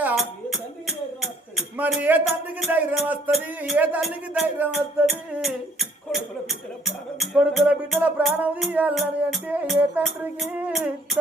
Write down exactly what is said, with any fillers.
మరి ఏ తండ్రికి ధైర్యం వస్తుంది, ఏ తల్లికి ధైర్యం వస్తుంది? కొడుకుల బిడ్డల ప్రాణం కొడుకుల బిడ్డల ప్రాణం తీయాలని అంటే ఏ తండ్రికి